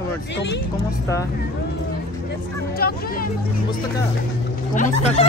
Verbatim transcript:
¿Cómo, cómo está? ¿Cómo está acá? ¿Cómo está acá?